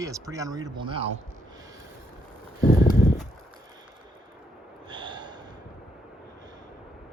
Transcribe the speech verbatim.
It's pretty unreadable now.